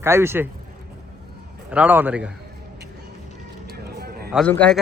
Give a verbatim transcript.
काय विषय राडा होणार आहे का? अजून काय काय